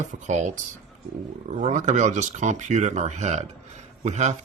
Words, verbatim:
difficult, we're not going to be able to just compute it in our head. We have